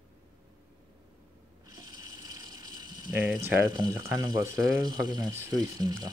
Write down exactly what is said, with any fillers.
네, 잘 동작하는 것을 확인할 수 있습니다.